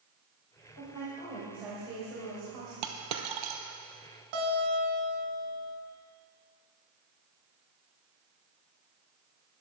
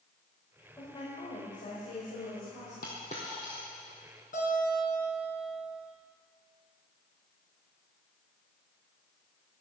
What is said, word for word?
Oh my god, it's as easy as possible.